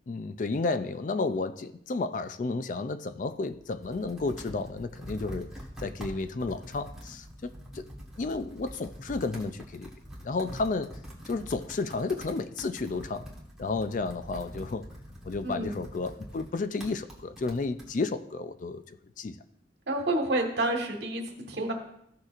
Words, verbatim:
嗯，对，应该也没有。那么我这这么耳熟能详，那怎么会怎么能够知道呢？那肯定就是在 KTV 他们老唱，就就因为我总是跟他们去 KTV，然后他们就是总是唱，就可能每次去都唱，然后这样的话，我就我就把这首歌，嗯、不是不是这一首歌，就是那几首歌我都就是记下来。然后会不会当时第一次听到